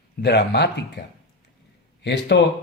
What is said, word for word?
dramática. Esto